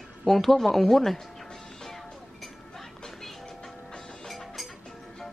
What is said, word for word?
Uống thuốc bằng ống hút này.